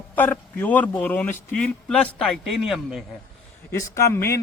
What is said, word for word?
पर pure boron steel plus titanium में है। इसका मेन